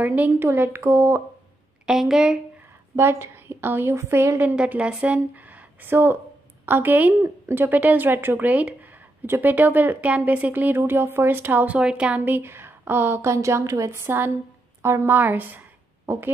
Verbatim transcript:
learning to let go anger, but uh, you failed in that lesson. So again, Jupiter is retrograde. Jupiter will can basically rule your first house, or it can be uh, conjunct with Sun or Mars. Okay.